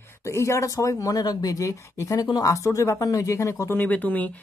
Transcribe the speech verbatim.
তো এই জায়গাটা সবাই মনে রাখবে যে এখানে কোনো আশ্চর্য ব্যাপার নয় যে এখানে কত নেবে তুমি,